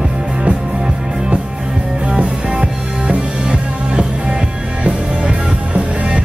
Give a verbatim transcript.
(no speech)